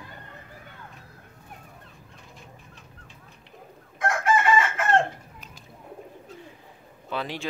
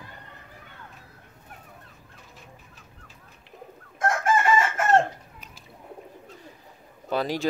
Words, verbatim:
पानी जो